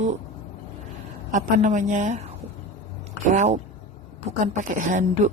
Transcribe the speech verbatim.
apa namanya raup, bukan pakai handuk.